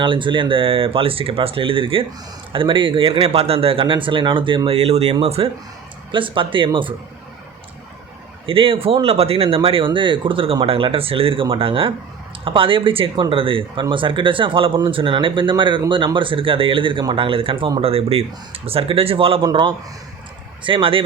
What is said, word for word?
நாலுன்னு சொல்லி அந்த பாலிஸ்டிக் கெப்பாசிட்டி எழுதியிருக்கு. அது மாதிரி ஏற்கனவே பார்த்த அந்த கண்டென்சரில் நானூற்றி எம் எழுபது எம்எஃப் ப்ளஸ் பத்து எம்எஃப். இதே ஃபோனில் பார்த்திங்கன்னா இந்த மாதிரி வந்து கொடுத்துருக்க மாட்டாங்க, லெட்டர்ஸ் எழுதியிருக்க மாட்டாங்க. அப்போ அதை எப்படி செக் பண்ணுறது? இப்போ நம்ம சர்க்யூட் வச்சு ஃபாலோ பண்ணணும்னு சொன்னேன் நான். இப்போ இந்த மாதிரி இருக்கும்போது நம்பர்ஸ் இருக்குது, அதை எழுதியிருக்க மாட்டாங்களே, இது கன்ஃபார்ம் பண்ணுறது எப்படி? இப்போ சர்க்யூட் வச்சு ஃபாலோ பண்ணுறோம், சேம் அதே